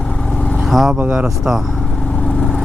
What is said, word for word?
हा बघा रस्ता.